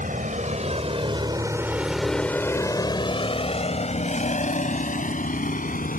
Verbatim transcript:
(no speech)